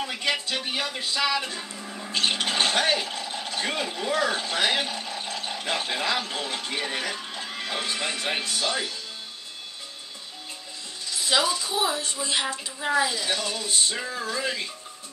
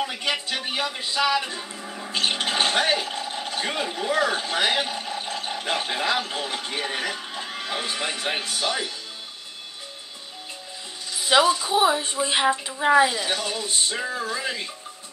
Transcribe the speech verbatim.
Want to get to the other side of it. Hey, good work, man. Nothing I'm going to get in it. Those things ain't safe. So, of course, we have to ride it. No, sirree.